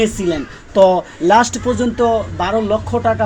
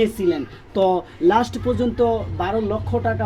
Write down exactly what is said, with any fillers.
ছিলেন। তো লাস্ট পর্যন্ত বারো লক্ষ টাকা